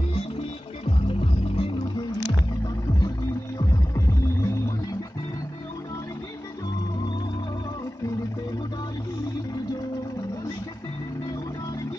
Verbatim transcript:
(no speech)